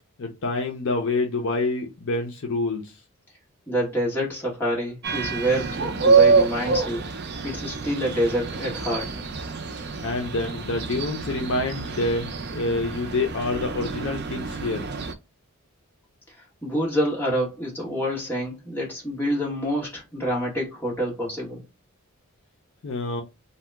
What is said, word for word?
The time the way Dubai bends rules. The desert safari is where Dubai reminds you it's still a desert at heart. And then the dunes remind the, uh, you they are the original kings here. Burj Al Arab is the old saying, let's build the most dramatic hotel possible. Uh,